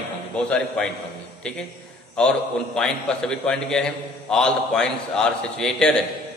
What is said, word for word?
होंगे, बहुत सारे पॉइंट होंगे, ठीक है। और उन पॉइंट पर, सभी पॉइंट क्या है, all the points are situated